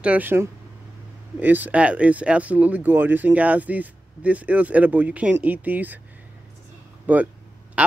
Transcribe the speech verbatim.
nasturtium is is absolutely gorgeous. And guys, these this is edible. You can't eat these, but